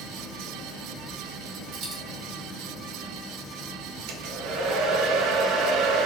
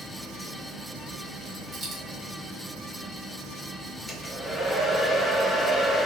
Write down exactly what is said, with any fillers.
(no speech)